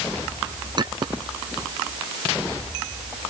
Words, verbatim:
(no speech)